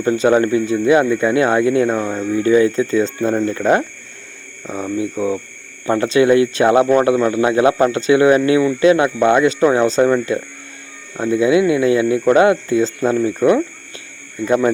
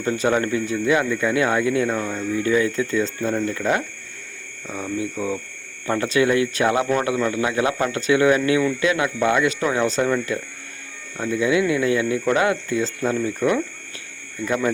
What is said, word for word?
చూపించాలనిపించింది, అందుకని ఆగి నేను వీడియో అయితే తీస్తున్నానండి. ఇక్కడ మీకు పంట చేలు అవి చాలా బాగుంటుంది అన్నమాట. నాకు ఇలా పంట చేలు అన్నీ ఉంటే నాకు బాగా ఇష్టం వ్యవసాయం అంటే, అందుకని నేను ఇవన్నీ కూడా తీస్తున్నాను మీకు. ఇంకా